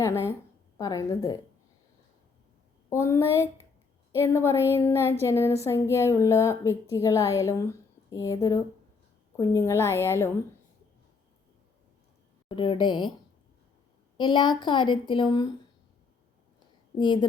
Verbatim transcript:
ആണ് പറയുന്നത്. ഒന്ന് എന്ന് പറയുന്ന ജനനസംഖ്യയുള്ള വ്യക്തികളായാലും ഏതൊരു കുഞ്ഞുങ്ങളായാലും അവരുടെ എല്ലാ കാര്യത്തിലും നീതി